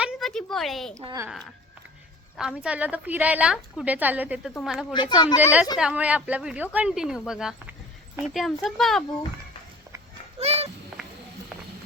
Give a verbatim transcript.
गणपतीपुळे. आम्ही चाललो तर फिरायला. कुठे चाललो ते तर तुम्हाला पुढे समजेलच, त्यामुळे आपला व्हिडिओ कंटिन्यू बघा. इथे आमचा बाबू.